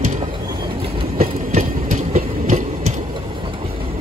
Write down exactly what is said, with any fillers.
(no speech)